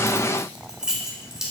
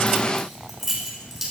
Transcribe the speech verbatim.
(no speech)